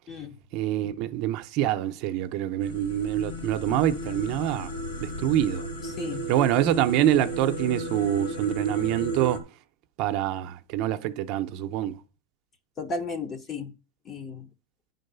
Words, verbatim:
Mm. Eh, me- demasiado en serio, creo que me, me lo, me lo tomaba y terminaba destruido. Sí. Pero bueno, eso también el actor tiene su, su entrenamiento para que no le afecte tanto, supongo. Totalmente, sí.